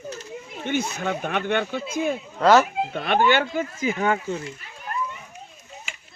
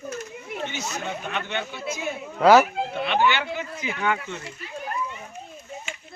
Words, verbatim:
দাঁত বের করছি, দাঁত বের করছি হা করে।